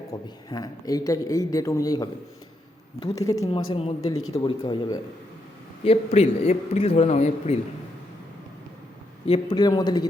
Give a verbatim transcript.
কবে? হ্যাঁ, এইটা এই ডেট অনুযায়ী হবে। দু থেকে তিন মাসের মধ্যে লিখিত পরীক্ষা হয়ে যাবে। এপ্রিল এপ্রিল ধরে নাও, এপ্রিল এপ্রিলের মধ্যে লিখিত